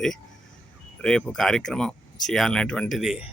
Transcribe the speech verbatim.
రేపు కార్యక్రమం చేయాలనేటువంటిది